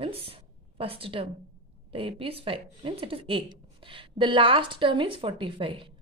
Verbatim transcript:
means first term. The A P is five, means it is A. The last term is forty-five.